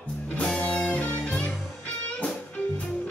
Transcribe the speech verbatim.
(no speech)